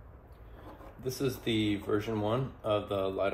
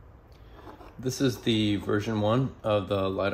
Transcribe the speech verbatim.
This is the version one of the LiDAR